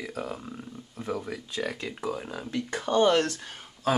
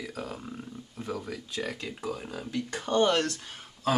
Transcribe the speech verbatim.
um, velvet jacket going on because